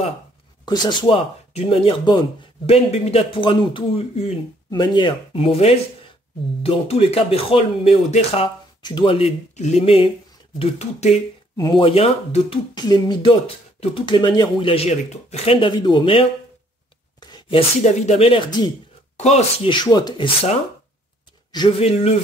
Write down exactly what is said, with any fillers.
que ça soit d'une manière bonne, ben bemidat puranut, ou une manière mauvaise, dans tous les cas, bechol meodecha, tu dois l'aimer de tous tes moyens, de toutes les midot, de toutes les manières où il agit avec toi. Chen David ou Omer, et ainsi David Ameler dit, Kos Yeshuot Essa, je vais lever